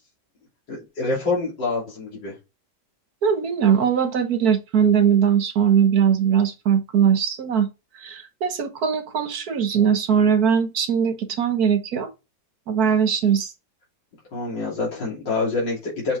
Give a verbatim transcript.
E reform lazım gibi. Ya bilmiyorum, olabilir pandemiden sonra biraz biraz farklılaşsın da. Neyse bu konuyu konuşuruz yine sonra. Ben şimdi gitmem gerekiyor. Haberleşiriz. Tamam ya, zaten daha üzerine gider